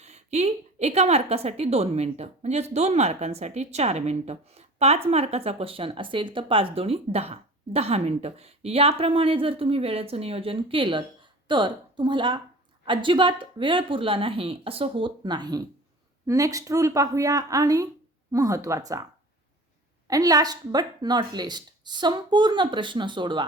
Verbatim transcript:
की एका मार्कासाठी दोन मिनटं म्हणजे दोन मार्कांसाठी चार मिनटं. पाच मार्काचा क्वेश्चन असेल तर पाच दोन्ही दहा दहा मिनटं. याप्रमाणे जर तुम्ही वेळेचं नियोजन केलं तर तुम्हाला अजिबात वेळ पुरला नाही असं होत नाही. नेक्स्ट रूल पाहूया आणि महत्त्वाचा and last but not list, संपूर्ण प्रश्न सोडवा.